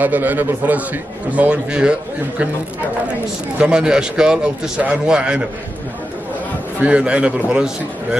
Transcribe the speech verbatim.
هذا العنب الفرنسي الموين فيها يمكن ثمانية أشكال أو تسع أنواع عنب في العنب الفرنسي.